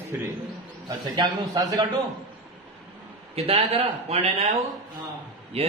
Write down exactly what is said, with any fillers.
फिर अच्छा क्या करूं, सात से काटूं? कितना आया तेरा? पॉइंट नाइन आया वो? हाँ। ये